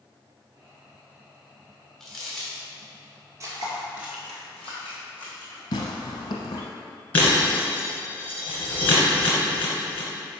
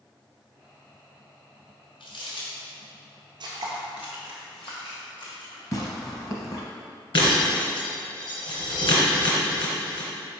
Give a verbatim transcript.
(no speech)